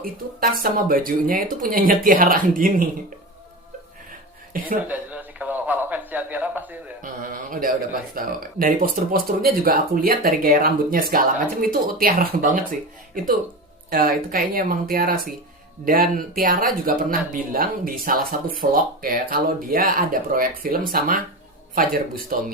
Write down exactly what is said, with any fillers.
itu tas sama bajunya itu punyanya Tiara Andini. Itu udah jelas sih, kalau kalau fansnya Tiara pasti udah. Hmm, udah udah pasti tahu. Dari postur-posturnya juga aku lihat, dari gaya rambutnya segala macam itu Tiara banget sih. Itu uh, itu kayaknya emang Tiara sih. Dan Tiara juga pernah bilang di salah satu vlog ya, kalau dia ada proyek film sama Fajar Bustami.